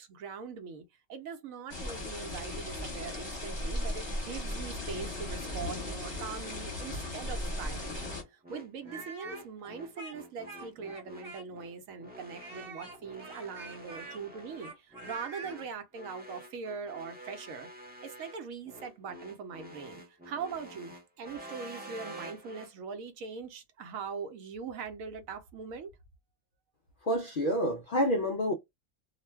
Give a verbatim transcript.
ground me. It does not make me anxiety disappear instantly, but it gives me space to respond more calmly instead of spiraling. With big decisions, mindfulness lets me clear the mental noise and connect with what feels aligned or true to me, rather than reacting out of fear or pressure. It's like a reset button for my brain. How about you? Any stories where mindfulness really changed how you handled a tough moment? For sure. I remember